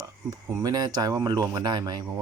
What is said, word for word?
ผมไม่แน่ใจว่ามันรวมกันได้ไหมเพราะ